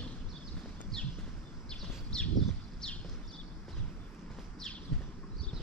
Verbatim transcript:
(no speech)